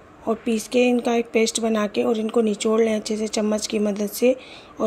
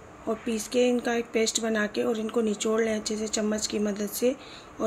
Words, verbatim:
और पीस के इनका एक पेस्ट बना के और इनको निचोड़ लें अच्छे से चम्मच की मदद से। और